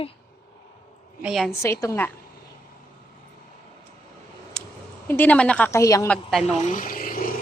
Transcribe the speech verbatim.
Ayan, so ito nga. Hindi naman nakakahiyang magtanong.